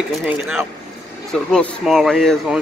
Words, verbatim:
Hanging out. So it's real small right here. It's only